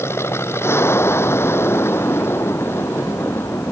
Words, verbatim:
(no speech)